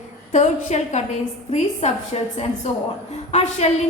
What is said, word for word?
third shell contains three subshells and so on. A shell in